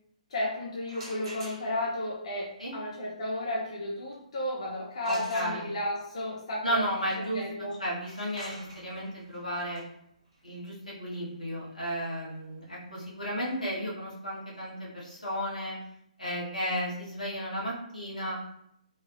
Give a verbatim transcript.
ceh appunto io quello che ho imparato è: a Sì. una certa ora chiudo tutto, vado a casa, mi Okay. rilasso, stacco No, no, ma è giusto, dall'internet. ceh bisogna necessariamente trovare il giusto equilibrio. Ehm, ecco sicuramente io conosco anche tante persone, ehm, che si svegliano la mattina